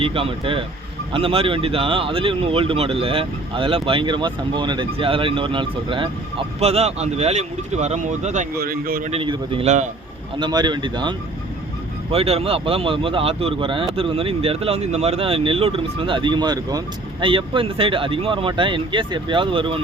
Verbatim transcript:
ஈ காமெட்டு அந்த மாதிரி வண்டி தான். அதுலேயும் இன்னும் ஓல்டு மாடலு. அதெல்லாம் பயங்கரமாக சம்பவம் நடந்துச்சு. அதெல்லாம் இன்னொரு நாள் சொல்கிறேன். அப்போ தான் அந்த வேலையை முடிச்சுட்டு வரும்போது தான் இங்கே ஒரு இங்கே ஒரு வண்டி நிற்கிது பார்த்தீங்களா, அந்த மாதிரி வண்டி தான். போயிட்டு வரும்போது அப்போ தான் முத முத ஆத்தூருக்கு வரேன். ஆத்தூருக்கு வந்தோடனே இந்த இடத்துல வந்து இந்த மாதிரி தான் நெல் ஓட்டுற மிஷின் வந்து அதிகமாக இருக்கும். நான் எப்போ இந்த சைடு அதிகமாக வர மாட்டேன். இன்கேஸ் எப்போயாவது வருவேன்.